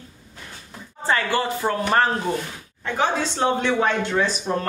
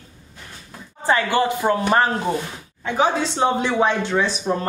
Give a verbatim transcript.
What I got from Mango. I got this lovely white dress from Mango.